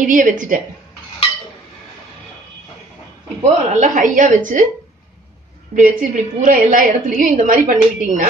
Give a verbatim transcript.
மீதியே வச்சுட்டேன். இப்போ நல்லா ஹையா வச்சு இப்படி வச்சு இப்படி பூரா எல்லா இடத்துலயும் இந்த மாதிரி பண்ணி விட்டீங்கன்னா